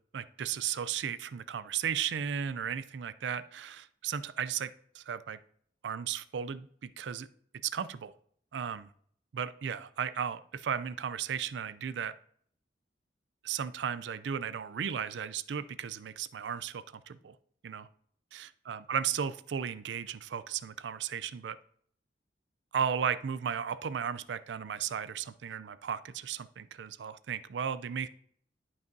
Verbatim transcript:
like disassociate from the conversation or anything like that. Sometimes I just like to have my arms folded because it, it's comfortable. Um, but yeah, I, I'll if I'm in conversation and I do that, sometimes I do it and I don't realize it. I just do it because it makes my arms feel comfortable, you know. Uh, but I'm still fully engaged and focused in the conversation. But I'll like move my I'll put my arms back down to my side or something or in my pockets or something because I'll think, well, they may